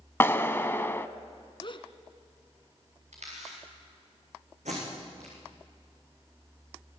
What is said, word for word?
(no speech)